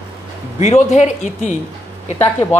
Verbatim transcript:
বিরোধের ইতি এটাকে বলা